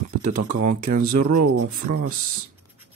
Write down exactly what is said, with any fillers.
peut-être encore en quinze euros en France.